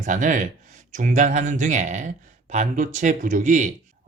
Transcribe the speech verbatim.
생산을 중단하는 등의 반도체 부족이